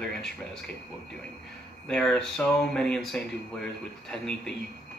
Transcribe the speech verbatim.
their instrument is capable of doing. There are so many insane tuba players with technique that you